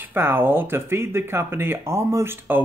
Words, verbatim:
fowl to feed the company almost a